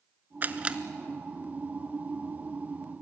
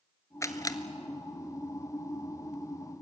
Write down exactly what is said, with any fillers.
(no speech)